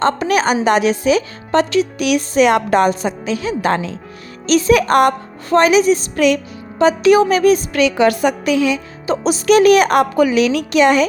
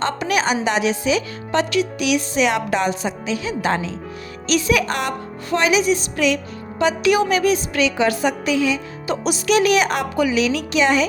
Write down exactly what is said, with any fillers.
अपने अंदाजे से पच्चीस तीस से आप डाल सकते हैं दाने। इसे आप फॉइलेज स्प्रे पत्तियों में भी स्प्रे कर सकते हैं। तो उसके लिए आपको लेनी क्या है,